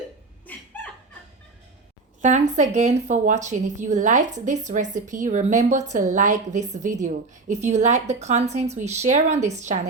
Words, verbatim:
Thanks again for watching. If you liked this recipe, remember to like this video. If you like the content we share on this channel,